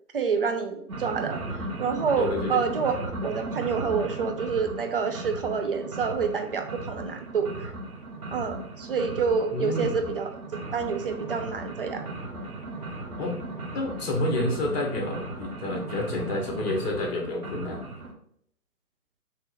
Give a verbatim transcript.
可以让你抓的。然后，呃，就我我的朋友和我说，就是那个石头的颜色会代表不同的难度，嗯，所以就有些是比较简单，有些比较难这样。哦，那什么颜色代表比较比较简单？什么颜色代表比较困难？